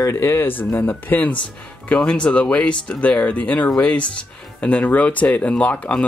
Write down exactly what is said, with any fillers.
there it is, and then the pins go into the waist there, the inner waist, and then rotate and lock on the